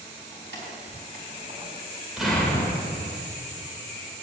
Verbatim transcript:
(no speech)